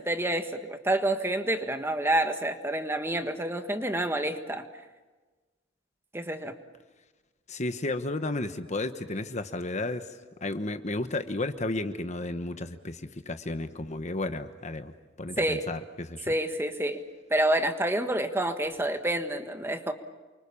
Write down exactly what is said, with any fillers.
Estaría eso, tipo, estar con gente, pero no hablar, o sea, estar en la mía, pero estar con gente no me molesta. ¿Qué sé yo? Sí, sí, absolutamente. Si podés, si tenés esas salvedades, ay, me, me gusta, igual está bien que no den muchas especificaciones, como que, bueno, dale, ponete a Sí, pensar, qué sé yo. sí, sí, sí. Pero bueno, está bien porque es como que eso depende, ¿entendés? Como